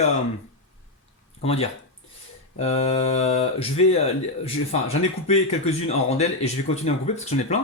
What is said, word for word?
Euh, comment dire euh, je vais, euh, je, enfin, j'en ai coupé quelques-unes en rondelles et je vais continuer à en couper parce que j'en ai plein.